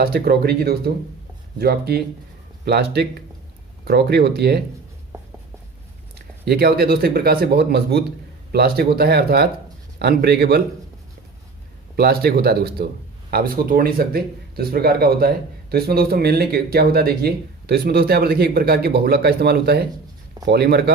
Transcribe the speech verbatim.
Plastic crockery की दोस्तों, जो आपकी प्लास्टिक क्रॉकरी होती है ये क्या होती है दोस्तों, एक प्रकार से बहुत मजबूत प्लास्टिक होता है, अर्थात अनब्रेकेबल प्लास्टिक होता है दोस्तों, आप इसको तोड़ नहीं सकते, तो इस प्रकार का होता है। तो इसमें दोस्तों मेनली क्या होता है देखिए, तो इसमें दोस्तों यहाँ पर देखिए एक प्रकार की बहुलक का इस्तेमाल होता है, पॉलीमर का।